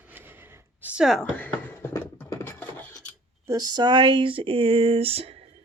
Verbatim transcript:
So the size is